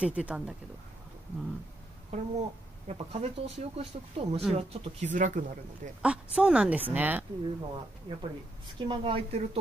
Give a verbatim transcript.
出てたんだけど、うん、これもやっぱ風通しよくしとくと虫はちょっと来づらくなるので、うん、あ、そうなんですね。っていうのはやっぱり隙間が空いてると